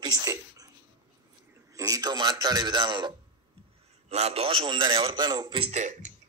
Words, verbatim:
ఇస్తే నీతో మాట్లాడే విధానంలో నా దోషం ఉందని ఎవరితోనే ఒప్పిస్తే